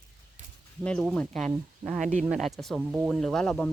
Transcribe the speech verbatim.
ไม่รู้เหมือนกันนะคะดินมันอาจจะสมบูรณ์หรือว่าเราบำ